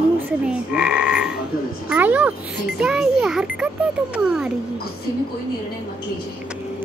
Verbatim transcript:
उसने आयो, क्या ये हरकत है तुम्हारी? गुस्से में कोई निर्णय मत लीजिए।